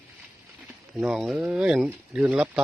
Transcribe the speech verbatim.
พี่น้องเอ้ยยืนรับตา